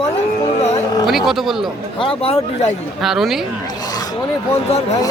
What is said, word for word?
উনি কত বললো? হ্যাঁ বারোটি যাই। আর উনি উনি পঞ্চাশ ভাই